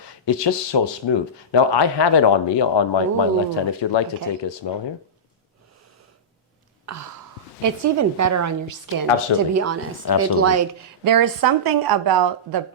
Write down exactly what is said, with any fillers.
It's just so smooth. Now, I have it on me, on my, my left hand, if you'd like okay. to take a smell here. Oh, it's even better on your skin, Absolutely. to be honest. Absolutely. It, like, there is something about the